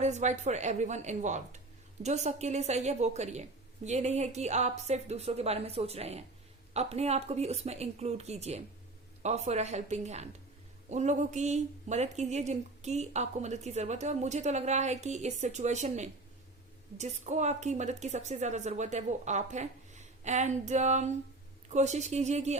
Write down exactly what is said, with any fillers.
Is right for everyone involved. जो सबके लिए सही है वो करिए। ये नहीं है कि आप सिर्फ दूसरों के बारे में सोच रहे हैं, अपने आप को भी उसमें इंक्लूड कीजिए। ऑफर अ हेल्पिंग हैंड, उन लोगों की मदद कीजिए जिनकी आपको मदद की जरूरत है। और मुझे तो लग रहा है कि इस सिचुएशन में जिसको आपकी मदद की सबसे ज्यादा जरूरत है वो आप है। एंड um, कोशिश कीजिए कि